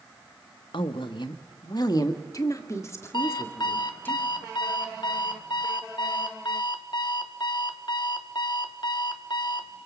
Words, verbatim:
Oh, William, William, do not be displeased with me. Do